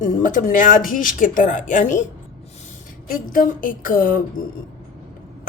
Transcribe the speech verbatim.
मतलब न्यायाधीश की तरह, यानी एकदम एक